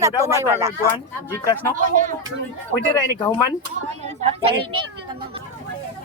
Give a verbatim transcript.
na tunay wala. Gcash no? Pwede rin ikaw man?